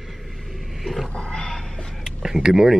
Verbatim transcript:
Good morning.